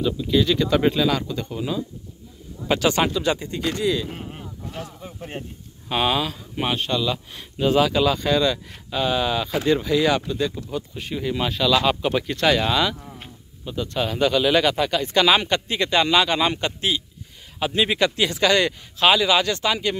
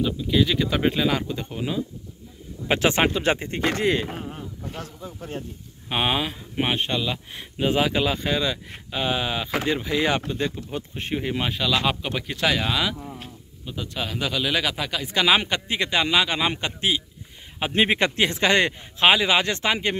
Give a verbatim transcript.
जब केजी कितना बेच लेना आपको देखो ना, पचास साठ तक जाती थी केजी, पचास रुपये ऊपर जाती। हाँ माशाल्लाह, जज़ाकल्लाह खैर खदीर भाई, आपको देख बहुत खुशी हुई माशाल्लाह। आपका बगीचा है बहुत अच्छा है। देखो ले लेगा था, इसका नाम कत्ती कहते हैं, अन्ना का नाम कत्ती, आदमी भी कत्ती है इसका है। खाली राजस्थान के